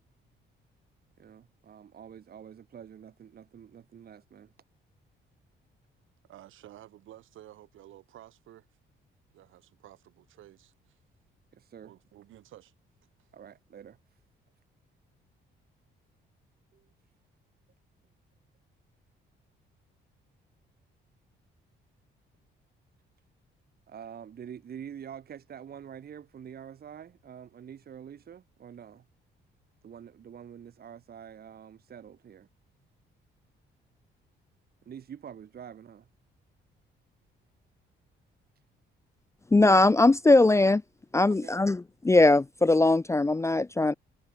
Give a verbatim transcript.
You know, um, always, always a pleasure. Nothing, nothing, nothing less, man. Uh, Sean, have a blessed day. I hope y'all all prosper. Y'all have some profitable trades. Yes, sir. We'll, we'll be in touch. All right, later. Um, did he, did either of y'all catch that one right here from the R S I, um, Anisha or Alicia, or no? The one, the one when this R S I um, settled here. Anisha, you probably was driving, huh? No, I'm I'm still in. I'm I'm yeah, for the long term. I'm not trying